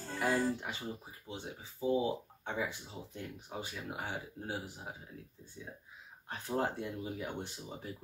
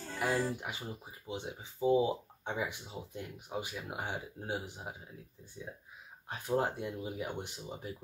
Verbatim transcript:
And I just want to quickly pause it before I react to the whole thing. So obviously I've not heard it, none of us have heard anything yet. I feel like at the end we're going to get a whistle, a big